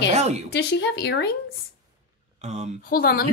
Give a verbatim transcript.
value. Does she have earrings? Um, Hold on, let me